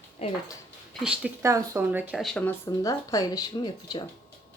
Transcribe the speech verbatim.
Evet, piştikten sonraki aşamasında paylaşım yapacağım.